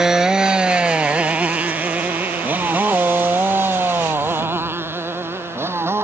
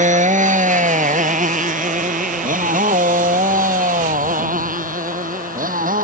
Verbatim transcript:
(no speech)